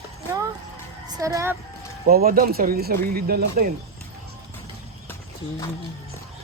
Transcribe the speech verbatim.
No? Sarap. Wawadam, sarili-sarili dalatin.